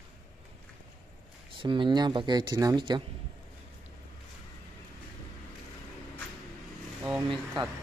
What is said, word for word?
Semennya pakai dinamik ya. Oh, mikat.